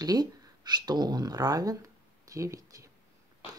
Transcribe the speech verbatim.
нашли, что он равен девяти.